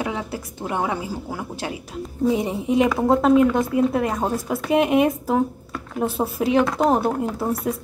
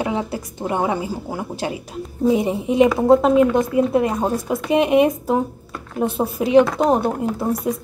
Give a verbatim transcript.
para la textura ahora mismo con una cucharita. Miren, y le pongo también dos dientes de ajo. Después que esto lo sofrío todo, entonces